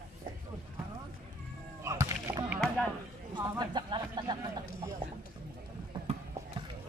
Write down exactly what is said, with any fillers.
Tagak, tagak, tagak.